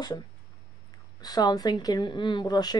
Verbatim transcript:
Awesome. So I'm thinking, mm, what do I shoot?